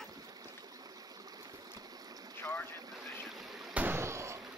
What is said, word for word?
Charge in position.